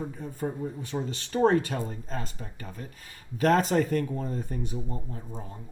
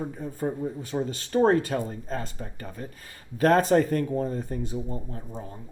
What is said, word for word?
for, for sort of the storytelling aspect of it. That's, I think, one of the things that went, went wrong.